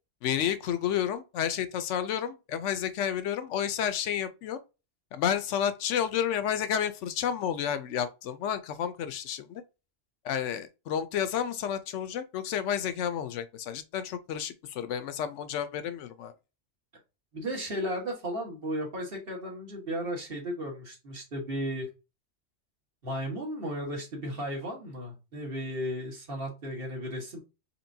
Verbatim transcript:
Veriyi kurguluyorum. Her şeyi tasarlıyorum. Yapay zekaya veriyorum. O ise her şeyi yapıyor. Ya ben sanatçı oluyorum. Yapay zeka benim fırçam mı oluyor abi yaptığım falan. Kafam karıştı şimdi. Yani promptu yazan mı sanatçı olacak yoksa yapay zeka mı olacak mesela? Cidden çok karışık bir soru. Ben mesela buna cevap veremiyorum abi. Bir de şeylerde falan bu yapay zekadan önce bir ara şeyde görmüştüm işte bir maymun mu ya da işte bir hayvan mı ne bir sanat ya gene bir resim